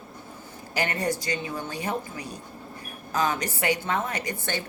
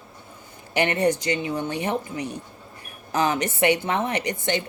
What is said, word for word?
And it has genuinely helped me. Um, it saved my life. It saved